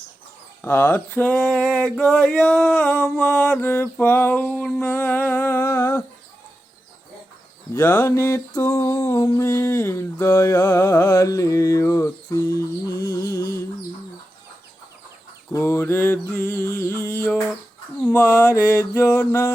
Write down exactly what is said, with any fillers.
আছে গয়া আমার পাওনা, জানি তুমি দয়ালে অতি, করে দিও মারে জনা।